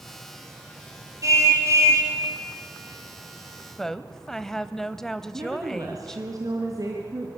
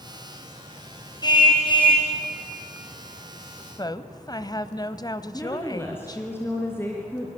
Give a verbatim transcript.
Both, I have no doubt at your age. Choose known as a good